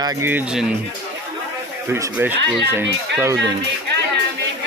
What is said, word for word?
Dry goods and fruits, vegetables, and clothing.